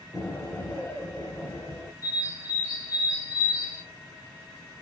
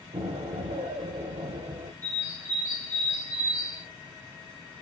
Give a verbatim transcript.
(no speech)